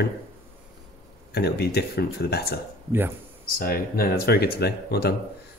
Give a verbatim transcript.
and it'll be different for the better. Yeah. So, no, that's very good today. Well done.